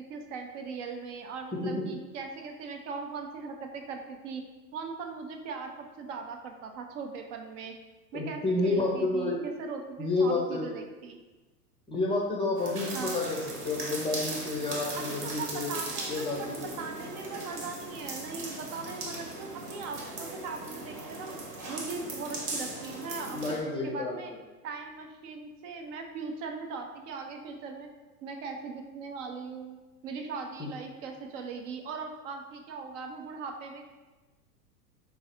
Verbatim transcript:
कि उस टाइम पे रियल में, और मतलब कि कैसे कैसे मैं कौन कौन सी हरकतें करती थी, कौन कौन मुझे प्यार सबसे ज्यादा करता था छोटेपन में, मैं कैसे ये खेलती बातें तो थी, कैसे रोती थी ये सॉन्ग बातें, सीरियल देखती। ये बातें तो आप अभी भी पता हाँ। कर सकते हो अपने दादी से या अपनी अरे मम्मी मतलब से, बताने ये में बत, बातें। बताने में कोई मजा नहीं है, नहीं बताने में मजा, तुम अपनी आंखों के सामने देखते ना, मुझे बहुत अच्छी लगती है। मैं अब लाइव उसके देख के बाद में आते हैं। टाइम मशीन से मैं फ्यूचर में चाहती कि आगे फ्यूचर में मैं कैसे दिखने वाली हूँ, मेरी शादी लाइफ कैसे चलेगी, और अब आगे क्या होगा, मैं बुढ़ापे में